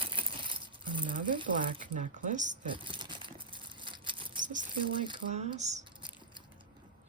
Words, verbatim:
Another black necklace that, does this feel like glass?